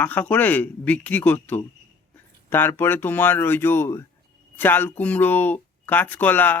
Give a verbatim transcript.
মাখা করে বিক্রি করতো। তারপরে তোমার ওই যে চাল কুমড়ো, কাঁচকলা